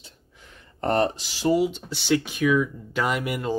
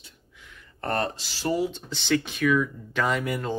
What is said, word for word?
Uh, sold secure diamond